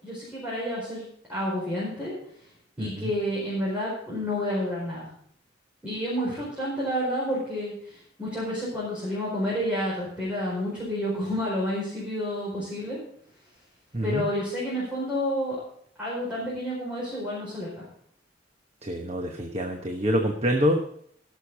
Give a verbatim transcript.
yo sé que para ella va a ser agobiante y uh-huh. que en verdad no voy a lograr nada. Y es muy frustrante, la verdad, porque muchas veces cuando salimos a comer ella respeta mucho que yo coma lo más insípido posible, uh-huh. pero yo sé que en el fondo algo tan pequeño como eso igual no se le da. Sí, no, definitivamente. Yo lo comprendo